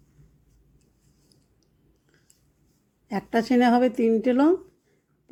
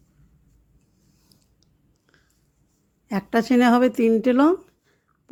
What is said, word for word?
একটা চেনে হবে তিনটে লং,